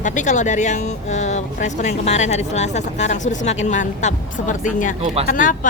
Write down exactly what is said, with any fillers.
Tapi kalau dari yang uh, respon yang kemarin hari Selasa sekarang sudah semakin mantap sepertinya. Oh, pasti. Kenapa?